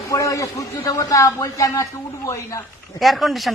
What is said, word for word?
পরে ওই যে সূর্য দেবতা বলছে আমি আজকে উঠবোই না, এয়ার কন্ডিশন